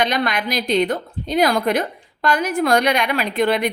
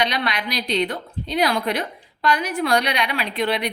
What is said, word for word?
എല്ലാം മാരിനേറ്റ് ചെയ്തു. ഇനി നമുക്കൊരു പതിനഞ്ച് മുതൽ ഒരു അരമണിക്കൂർ വരെ